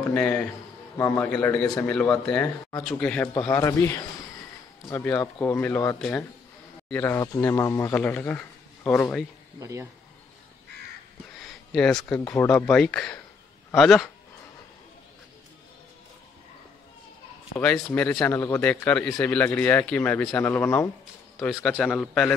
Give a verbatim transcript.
अपने मामा के लड़के से मिलवाते हैं। आ चुके हैं बाहर, अभी अभी आपको मिलवाते हैं। ये रहा अपने मामा का लड़का। और भाई बढ़िया, ये इसका घोड़ा बाइक। आजा। तो गाइस मेरे चैनल को देखकर इसे भी लग रही है कि मैं भी चैनल बनाऊं, तो इसका चैनल पहले